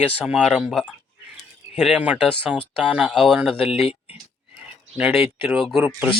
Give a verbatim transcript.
ಸಮಾರಂಭ ಹಿರೇಮಠ ಸಂಸ್ಥಾನ ಆವರಣದಲ್ಲಿ ನಡೆಯುತ್ತಿರುವ ಗುರುಪ್ರಸಾದ